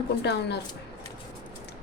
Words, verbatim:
అనుకుంటా ఉన్నారు.